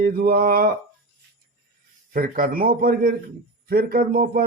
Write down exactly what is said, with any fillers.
दुआ फिर कदमों पर गिर फिर कदमों पर